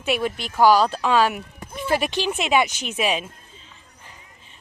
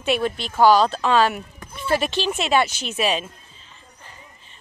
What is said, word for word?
they would be called. Um, for the quince that she's in,